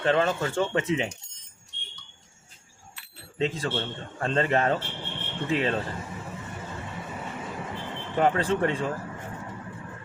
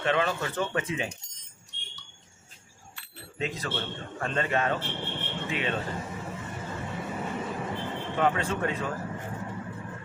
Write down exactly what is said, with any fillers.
કરવાનો ખર્ચો બચી જાય. દેખી શકો તમે અંદર ગારો તૂટી ગયેલો છે. તો આપણે શું કરીશું,